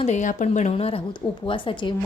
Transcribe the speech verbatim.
मध्ये आपण बनवणार आहोत उपवासाचे